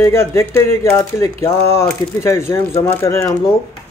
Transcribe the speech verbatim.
देखते रहिए कि आपके लिए क्या कितनी सारी जेम्स जमा कर रहे हैं हम लोग।